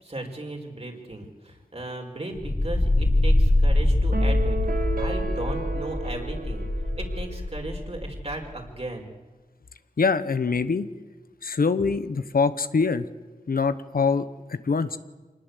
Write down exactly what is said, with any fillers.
Searching is brave thing. Uh, brave because it takes courage to admit I don't know everything. It takes courage to start again. Yeah, and maybe slowly the fox clears, not all at once.